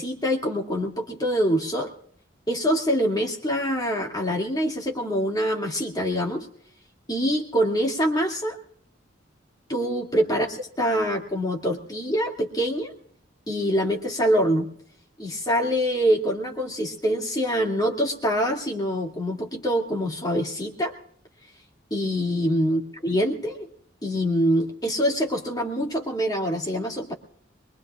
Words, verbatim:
y como con un poquito de dulzor. Eso se le mezcla a la harina y se hace como una masita, digamos. Y con esa masa tú preparas esta como tortilla pequeña y la metes al horno. Y sale con una consistencia no tostada, sino como un poquito como suavecita y mm, caliente. Y mm, eso se acostumbra mucho a comer ahora, se llama sopa